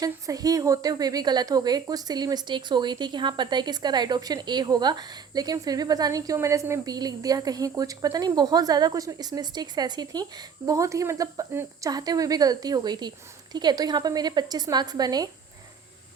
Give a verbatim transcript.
Option सही होते हुए भी गलत हो गए, कुछ सिली मिस्टेक्स हो गई थी कि हाँ पता है कि इसका राइट ऑप्शन ए होगा, लेकिन फिर भी पता नहीं क्यों मैंने इसमें बी लिख दिया, कहीं कुछ पता नहीं, बहुत ज़्यादा कुछ इस मिस्टेक्स ऐसी थी, बहुत ही मतलब चाहते हुए भी गलती हो गई थी। ठीक है, तो यहाँ पर मेरे पच्चीस मार्क्स बने।